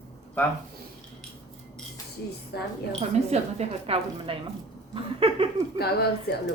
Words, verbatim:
ปั๊บสี่สามเอียวคอยไม่เสื่อมตั้งแต่คอยเกาขึ้นบันไดมั้งเกาว่าเสื่อม